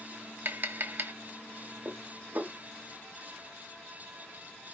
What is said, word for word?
(no speech)